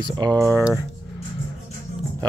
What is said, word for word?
These are